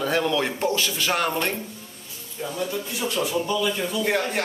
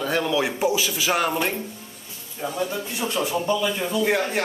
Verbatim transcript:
Een hele mooie posterverzameling. Ja, maar dat is ook zo, zo'n balletje rond. Ja, ja.